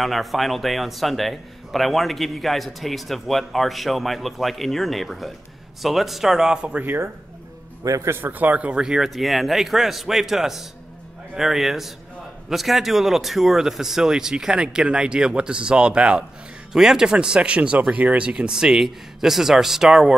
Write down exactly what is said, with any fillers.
on our final day on Sunday, but I wanted to give you guys a taste of what our show might look like in your neighborhood. So let's start off over here. We have Christopher Clark over here at the end. Hey Chris, wave to us. There he is. Let's kind of do a little tour of the facility so you kind of get an idea of what this is all about. So we have different sections over here, as you can see. This is our Star Wars